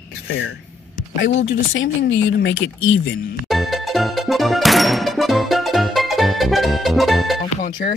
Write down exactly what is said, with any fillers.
It's fair. I will do the same thing to you to make it even. I'll call chair.